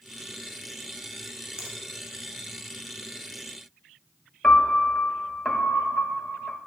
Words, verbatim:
(no speech)